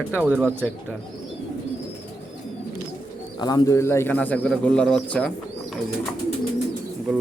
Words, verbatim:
একটা, ওদের বাচ্চা একটা। আলহামদুলিল্লাহ এখানে আছে একটা গোল্লার বাচ্চা, এই যে